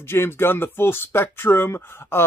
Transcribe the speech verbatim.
James Gunn, the full spectrum of